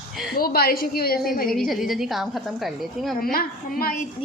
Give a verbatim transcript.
वो बारिशों की वजह से मेरी जल्दी जल्दी काम खत्म कर लेती हूँ। मम्मा मम्मा